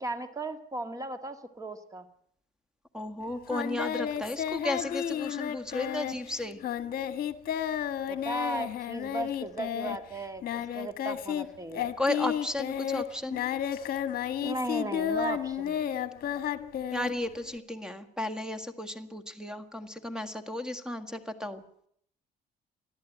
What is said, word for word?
Chemical formula बताओ sucrose का। ओहो, कौन याद रखता है इसको? कैसे कैसे क्वेश्चन पूछ रहे हैं इतना अजीब से। कोई ऑप्शन, कुछ ऑप्शन यार? ये तो चीटिंग है, पहले ही ऐसा क्वेश्चन पूछ लिया। कम से कम ऐसा तो हो जिसका आंसर पता हो।